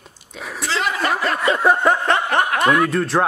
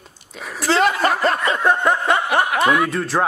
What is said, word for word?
When you do dry.